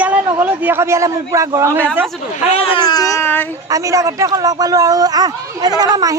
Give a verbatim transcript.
নগলো যি আকৌ বিয়ালে মোক পুৰা গৰম হৈ আছে আমি এতিয়া গোটেইখন লগ পালো আৰু আহ আমাৰ মাহী